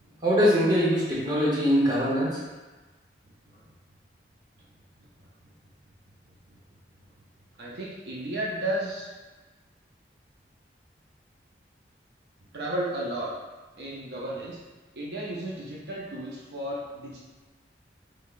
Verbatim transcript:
How does India use technology in governance? I think India does traveled a lot in governance. India uses digital tools for dig-